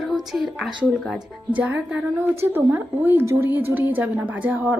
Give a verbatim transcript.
হচ্ছে এর আসল কাজ, যার কারণে হচ্ছে তোমার ওই জড়িয়ে জড়িয়ে যাবে না, ভাজা হওয়ার